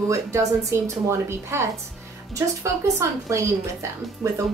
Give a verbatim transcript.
who doesn't seem to want to be pets, just focus on playing with them with a